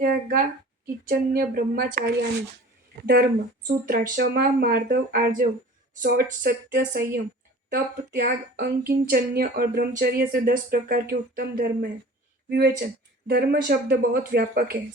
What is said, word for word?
त्यागा किच्चन्य ब्रह्मचारी आणि धर्म सूत्र क्षमा मार्दव आर्जव शौच सत्य संयम तप त्याग अंकिंचन्य और ब्रह्मचर्य से दस प्रकार के उत्तम धर्म है। विवेचन। धर्म शब्द बहुत व्यापक है।